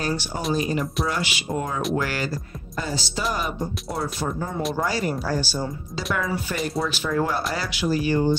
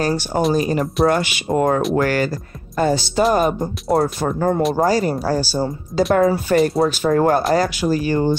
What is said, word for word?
things only in a brush or with a stub, or for normal writing, I assume, the Baron Fake works very well. I actually use